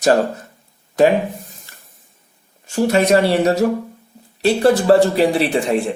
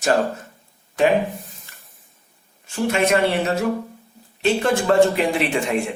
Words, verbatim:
ચાલો ધેન શું થાય છે આની અંદર? જો એક જ બાજુ કેન્દ્રિત થાય છે,